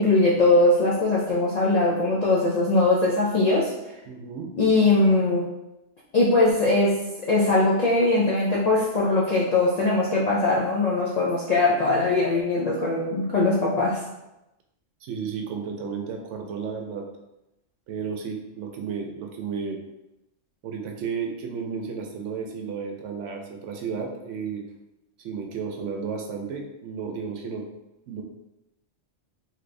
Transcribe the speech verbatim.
incluye todas las cosas que hemos hablado, como todos esos nuevos desafíos. Ujú. Y, mm, y pues es, es algo que evidentemente pues por lo que todos tenemos que pasar, ¿no? No nos podemos quedar toda la vida viviendo con, con los papás. Sí, sí, sí, completamente de acuerdo, la verdad. Pero sí, lo que me, lo que me, ahorita que, que me mencionaste lo de sí, lo de trasladarse a otra ciudad, eh, sí me quedó sonando bastante. No, digamos que no, no